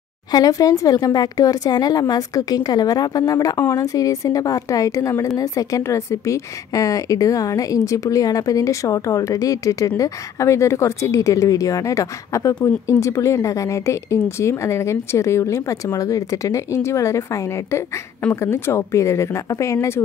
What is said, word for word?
Hello friends, welcome back to our channel Amma's Cooking Kalavara. അപ്പോൾ നമ്മുടെ ഓണം സീരീസിന്റെ part ആയിട്ട് നമ്മൾ ഇന്ന് സെക്കൻഡ് റെസിപ്പി ഇടുകയാണ്. ഇഞ്ചിപ്പുളിയാണ്. അപ്പോൾ ഇതിന്റെ ഷോർട്ട് ഓൾറെഡി ഇട്ടിട്ടുണ്ട്. അപ്പോൾ ഇതൊരു കുറച്ച് ഡീറ്റെയിൽഡ് വീഡിയോ ആണ് കേട്ടോ. അപ്പോൾ ഇഞ്ചിപ്പുളി ഉണ്ടാക്കാനായിട്ട് ഇഞ്ചിയും അതിനൊക്കെ ചെറിയ ഉള്ളിയും പച്ചമുളകും എടുത്തിട്ടുണ്ട്. ഇഞ്ചി വളരെ ഫൈൻ ആയിട്ട് നമുക്കൊന്ന് ചോപ്പ് ചെയ്തെടുക്കണം. അപ്പോൾ എണ്ണ